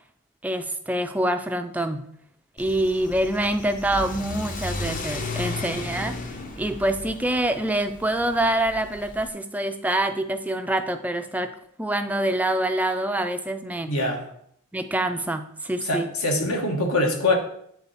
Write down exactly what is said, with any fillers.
este, jugar frontón. Y él me ha intentado muchas veces enseñar. Y pues sí que le puedo dar a la pelota si estoy estática, así un rato, pero estar jugando de lado a lado a veces me, Ya. me cansa. Sí, O sea, sí. se asemeja un poco al squash.